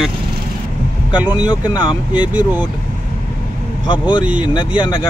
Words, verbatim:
कॉलोनियों के नाम A B road, भभोरी, Nadia Nagar